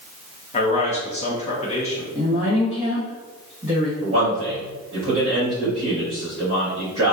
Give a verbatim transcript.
I rise with some trepidation. In mining camp, there is one thing. They put an end to the punitive system on it. You drop